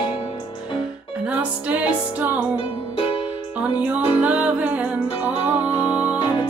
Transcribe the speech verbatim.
and I'll stay stoned on your loving all the